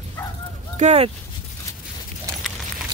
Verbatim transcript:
Good.